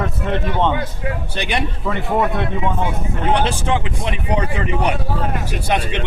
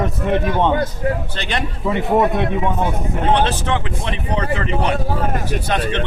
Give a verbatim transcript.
thirty-one. Say again? twenty-four thirty-one also. Well, let's start with twenty-four thirty-one. Since that's a good